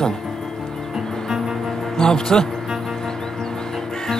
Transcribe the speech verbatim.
Ne yaptı?